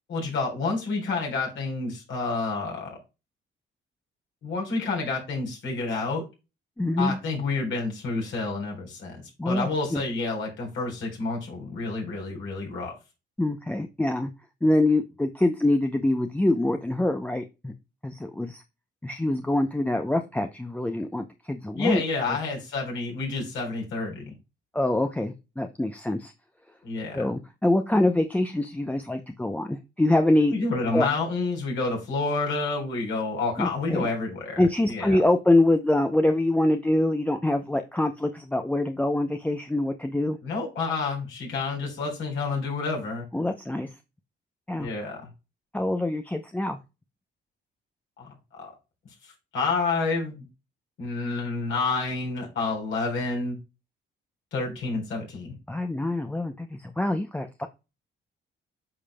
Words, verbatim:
what you call it, once we kinda got things, uh once we kinda got things figured out, I Mhm. think we have been smooth sailing ever since. But I Oh, will good. say, yeah, like, the first six months were really, really, really rough. Okay, yeah. And then you the kids needed to be with you more than her, right? Because it was if she was going through that rough patch, you really didn't want the kids Yeah, alone with yeah, her. I had seventy we did seventy thirty. Oh, okay. That makes sense. Yeah. So, and what kind of vacations do you guys like to go on? Do you have We any go to the uh, mountains, we go to Florida, we go all kind we go okay. And everywhere. she's pretty Yeah. open with, uh, whatever you wanna do? You don't have, like, conflicts about where to go on vacation or what to do? Nope, uh-uh, she kinda just lets me kinda do whatever. Well, that's nice. Yeah. Yeah. How old are your kids now? Uh, uh, five, n nine, eleven, thirteen, and seventeen. five, nine, eleven, thirteen. So, wow, you got fi